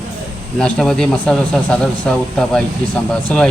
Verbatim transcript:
नाश्त्यामध्ये मसाला डोसा, साधा डोसा, उत्तप्पा, इडली सांबार सगळं